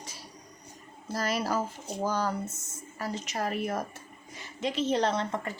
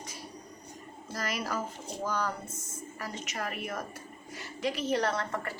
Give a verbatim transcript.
Nine of Wands and the Chariot. Dia kehilangan pekerjaan